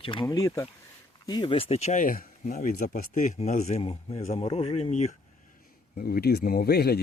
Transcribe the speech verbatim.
протягом літа і вистачає навіть запасти на зиму. Ми заморожуємо їх в різному вигляді.